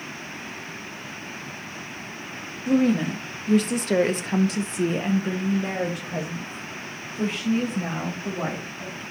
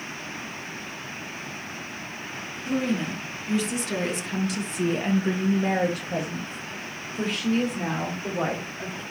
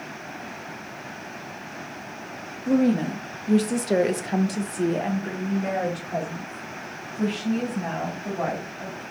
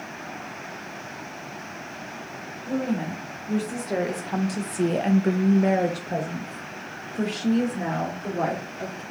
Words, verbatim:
Verena, your sister is come to see and bring you marriage presents, for she is now the wife of